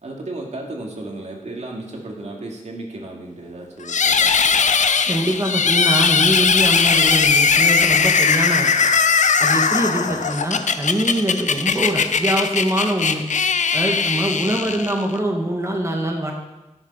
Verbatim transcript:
அத பத்தி உங்க கருத்து கொஞ்சம் சொல்லுங்களேன். எப்படிலாம் மிச்சப்படுத்தலாம்? எப்படி சேமிக்கலாம்? அப்படின்ட்டு ஏதாச்சும் இருக்கா? கண்டிப்பா பார்த்தீங்கன்னா, நீர் இன்றி அமையாத உலகு சொன்னது ரொம்ப சரியான வார்த்தை. அது எப்படி அப்படின்னு பார்த்தீங்கன்னா, தண்ணீங்கிறது ரொம்ப ஒரு அத்தியாவசியமான ஒண்ணு. அதாவது நம்ம உணவு அருந்தாம கூட ஒரு மூணு நாள், நாலு நாள் வாழ